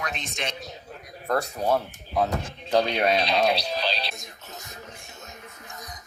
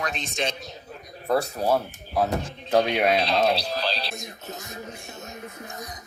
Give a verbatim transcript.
more these days. First one on W A M O.